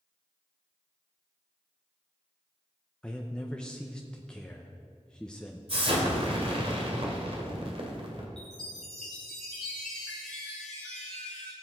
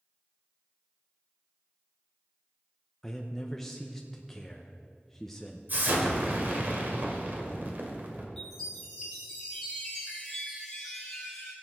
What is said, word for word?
I have never ceased to care, she said.